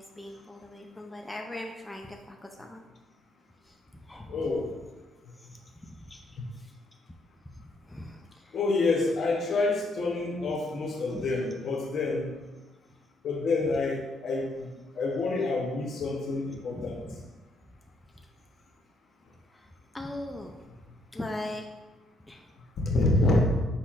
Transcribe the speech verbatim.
is being pulled away from whatever I'm trying to focus on. Oh. Oh yes, I tried turning off most of them, but then, but then I, I, I worry I'll miss something important. Oh, like